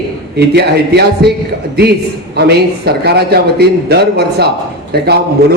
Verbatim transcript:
ऐतिहासिक दीस आम्ही सरकाराच्या वतीन दर वर्सा ताका